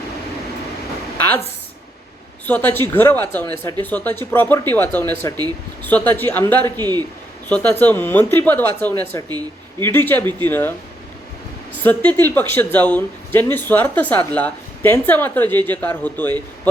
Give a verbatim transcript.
आज स्वतःची घरं वाचवण्यासाठी, स्वतःची प्रॉपर्टी वाचवण्यासाठी, स्वतःची आमदारकी, स्वतःचं मंत्रिपद वाचवण्यासाठी ईडीच्या भीतीनं सत्तेतील पक्षात जाऊन ज्यांनी स्वार्थ साधला त्यांचा मात्र जय जयकार होतोय.